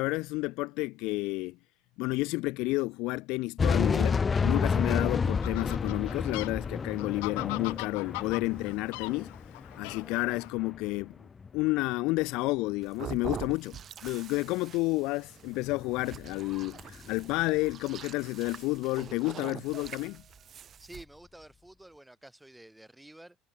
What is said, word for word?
La verdad es un deporte que, bueno, yo siempre he querido jugar tenis toda mi vida. Nunca se me ha dado por temas económicos. La verdad es que acá en Bolivia era muy caro el poder entrenar tenis. Así que ahora es como que una, un desahogo, digamos, y me gusta mucho. De, de cómo tú has empezado a jugar al, al pádel, cómo, qué tal se te da el fútbol. ¿Te gusta ver fútbol también? Sí, me gusta ver fútbol. Bueno, acá soy de, de River.